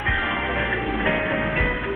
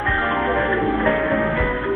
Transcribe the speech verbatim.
(no speech)